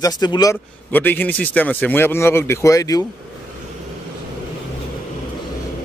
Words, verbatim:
এডজাস্টেবলৰ গোটেইখিনি সিস্টেম আছে মই আপোনালোকক দেখুৱাই দিও